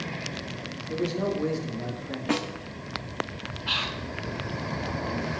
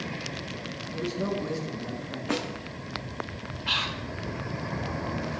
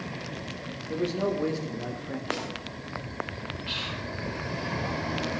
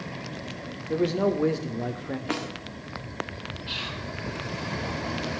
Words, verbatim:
There was no wisdom like friendship.